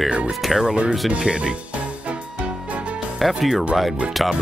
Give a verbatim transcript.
With carolers and candy. After your ride with Thomas